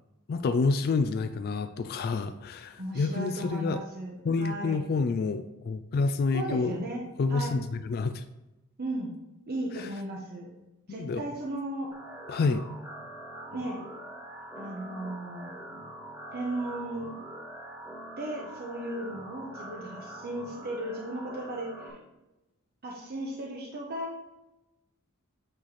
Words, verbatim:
また面白いんじゃないかなとか、逆に面白いとそれが思います。翻訳のはい。方にもあのプラスの影そうで響をすよね。及ぼはい。すんじゃないかなって。うん。いいと思います。絶で、対その、はい。ね、あのー専門でそういうのを自分で発信してる、自分の言葉で発信してる人が